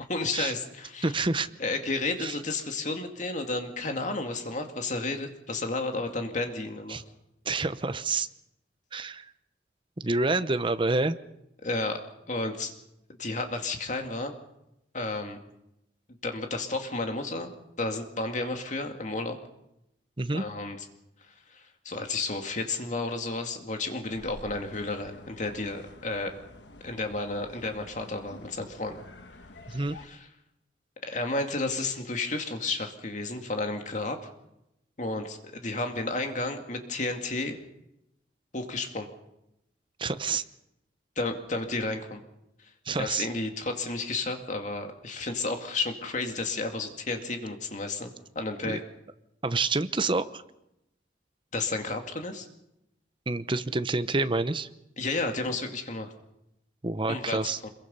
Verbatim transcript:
Ohne Scheiß. Er gerät in so Diskussionen mit denen und dann keine Ahnung, was er macht, was er redet, was er labert, aber dann bannen die ihn immer. Digga, was? Wie random, aber hä? Ja, und die hatten, als ich klein war, ähm, dann das Dorf von meiner Mutter, da sind, waren wir immer früher im Urlaub. Mhm. Und so als ich so vierzehn war oder sowas, wollte ich unbedingt auch in eine Höhle rein, in der die, äh, in der meine, in der mein Vater war mit seinen Freunden. Mhm. Er meinte, das ist ein Durchlüftungsschacht gewesen von einem Grab und die haben den Eingang mit T N T hochgesprungen, Krass. da- damit die reinkommen. Er hat es Was? irgendwie trotzdem nicht geschafft, aber ich finde es auch schon crazy, dass sie einfach so T N T benutzen, weißt du, an einem Berg. Aber stimmt das auch? Dass da ein Grab drin ist? Hm, Das mit dem T N T meine ich. Ja, ja, die haben das wirklich gemacht, Oha, um krass. reinzukommen.